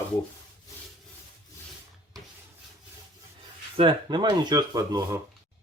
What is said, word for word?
був. Все, немає нічого складного.